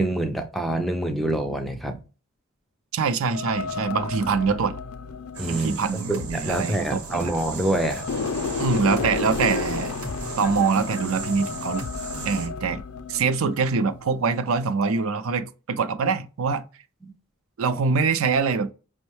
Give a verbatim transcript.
หนึ่งหมื่นอ่าหนึ่งหมื่นยูโรนะครับใช่ใช่ใช่ใช่บางทีพันก็ตรวจบางทีพันแล้วแต่ตมด้วยอ่ะอืมแล้วแต่แล้วแต่ตมแล้วแต่ดุลพินิจของเขาเลยเออแต่เซฟสุดก็คือแบบพกไว้สักร้อยสองร้อยยูโรแล้วเขาไปไปกดเอาก็ได้เพราะว่าเราคงไม่ได้ใช้อะไรแบบ